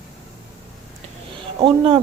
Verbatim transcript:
ਉਹਨਾਂ